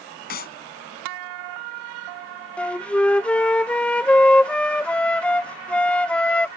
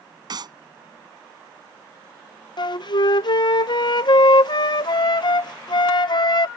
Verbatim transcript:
(no speech)